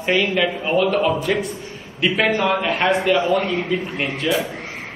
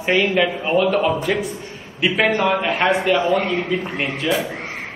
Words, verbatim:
saying that all the objects depend on, has their own inbuilt nature.